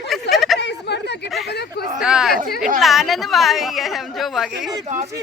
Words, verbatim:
એટલા આનંદમાં આવી ગયા છે, આમ જો બાકી